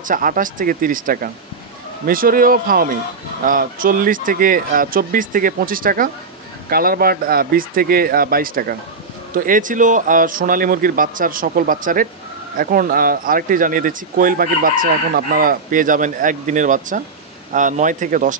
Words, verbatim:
আচ্ছা আঠাশ থেকে তিরিশ টাকা। মিশরীয় ফাওমি চল্লিশ থেকে চব্বিশ থেকে পঁচিশ টাকা, কালার বার্ড বিশ থেকে বাইশ টাকা। তো এ ছিল সোনালী মুরগির বাচ্চার সকল বাচ্চা রেট। এখন আরেকটি জানিয়ে দিচ্ছি, কোয়েল পাখির বাচ্চা এখন আপনারা পেয়ে যাবেন একদিনের বাচ্চা নয় থেকে দশ